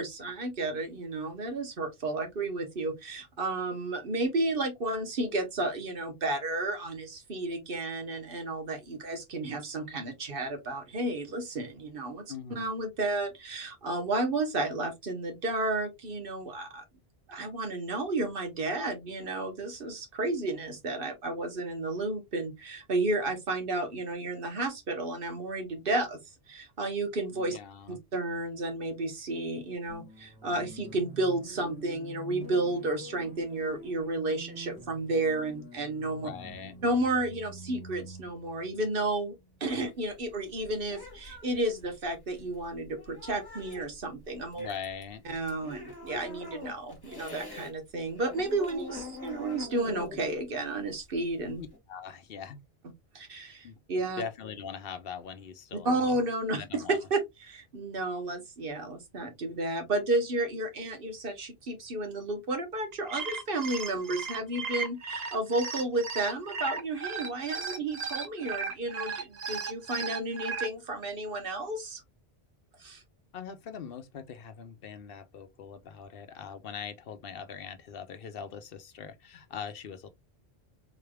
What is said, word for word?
I get it, you know, that is hurtful. I agree with you. Um, maybe like once he gets, uh, you know, better on his feet again and, and all that, you guys can have some kind of chat about, hey, listen, you know, what's going Mhm. on with that? Uh, why was I left in the dark? You know, uh, I want to know you're my dad. You know, this is craziness that I, I wasn't in the loop. And a year I find out, you know, you're in the hospital and I'm worried to death. Uh, you can voice Yeah. concerns and maybe see, you know, uh, if you can build something, you know, rebuild or strengthen your your relationship from there, and and no more, Right. no more, you know, secrets, no more. Even though, you know, e- or even if it is the fact that you wanted to protect me or something, I'm okay Right. now, and yeah, I need to know, you know, that kind of thing. But maybe when he's, you know, when he's doing okay again on his feet, and Yeah, yeah. yeah, Definitely don't wanna have that when he's still no, alive. no, no. I don't know. No, let's yeah, let's not do that. But does your your aunt, you said she keeps you in the loop. What about your other family members? Have you been uh, vocal with them about, you know, hey, why hasn't he told me? Or, you know, did, did you find out anything from anyone else? Uh, for the most part, they haven't been that vocal about it. Uh, when I told my other aunt, his other his eldest sister, uh, she was